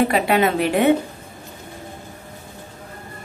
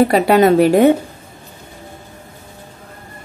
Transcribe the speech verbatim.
கட்டான வீடு.